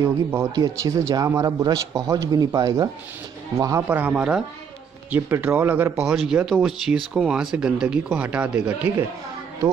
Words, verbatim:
होगी बहुत ही अच्छे से। जहाँ हमारा ब्रश पहुँच भी नहीं पाएगा वहाँ पर हमारा ये पेट्रोल अगर पहुँच गया तो उस चीज़ को वहाँ से गंदगी को हटा देगा, ठीक है। तो